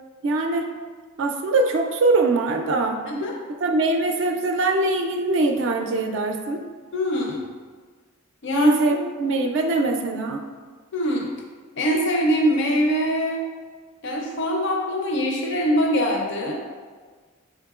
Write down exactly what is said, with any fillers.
Yani aslında çok sorun var da. Hı hı. Mesela meyve sebzelerle ilgili neyi tercih edersin? En Yani sevdiğin meyve ne mesela? hmm, en sevdiğim meyve, yani şu an aklıma yeşil elma geldi.